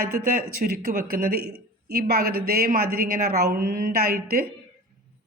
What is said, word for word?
ആദ്യത്തെ ചുരുക്ക് വെക്കുന്നത് ഈ ഭാഗത്ത് ഇതേമാതിരി ഇങ്ങനെ റൗണ്ടായിട്ട്